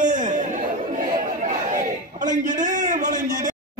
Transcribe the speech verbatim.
வழங்கிடு வழங்கிடு